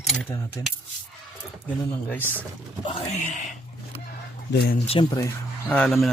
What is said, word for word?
Ito natin. Ganun lang guys. Okay. Then, syempre, alamin